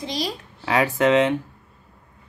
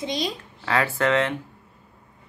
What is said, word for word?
three. Add seven.